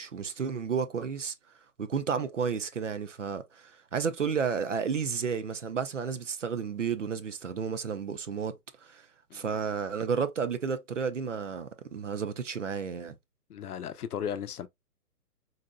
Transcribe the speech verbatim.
ومستوي من جوه كويس، ويكون طعمه كويس كده يعني. ف عايزك تقول لي اقليه ازاي. مثلا بسمع ناس بتستخدم بيض وناس بيستخدموا مثلا بقسماط، فانا جربت قبل كده الطريقه دي ما ما ظبطتش معايا يعني. لا لا، في طريقة لسه